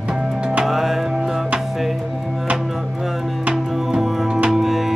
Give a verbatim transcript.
I'm not failing, I'm not running.